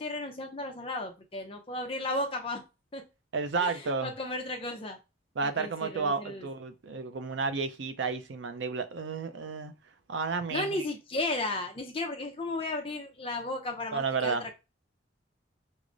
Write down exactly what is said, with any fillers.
estoy renunciando a lo salado porque no puedo abrir la boca para, Exacto. para comer otra cosa. Vas a estar como sí, tu, el... tu, eh, como una viejita ahí sin mandíbula. Uh, uh, hola, no, ni siquiera. Ni siquiera porque es como voy a abrir la boca para bueno, masticar otra.